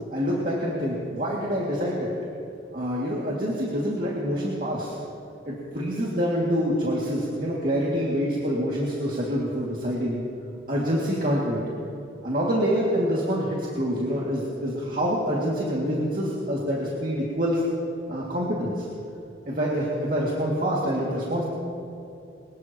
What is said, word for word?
I look back and think, why did I decide it? Uh, you know, urgency doesn't let emotions pass. It freezes them into choices. You know, clarity waits for emotions to settle before deciding. Urgency can't wait. Another layer, and this one hits close, you know, is, is how urgency convinces us that speed equals uh, competence. If I if I respond fast, I respond